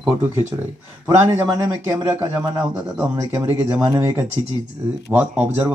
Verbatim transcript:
Photo खींच रही। पुराने ज़माने में कैमरा का ज़माना होता था, तो हमने कैमरे के ज़माने में एक अच्छी चीज़ बहुत ऑब्जर्व